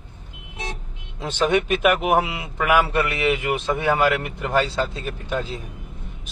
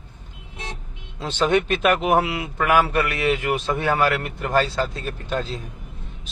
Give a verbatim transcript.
उन सभी पिता को हम प्रणाम कर लिए जो सभी हमारे मित्र भाई साथी के पिताजी हैं।